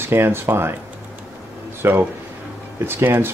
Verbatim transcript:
scans fine. So it scans